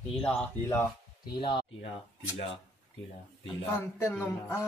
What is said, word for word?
Tila. Tila. Tila. Tila. Tila. Tila. Tila. Tila.